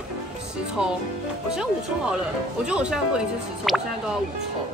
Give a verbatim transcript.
十抽，我先五抽好了。我觉得我现在不能吃十抽，我现在都要五抽。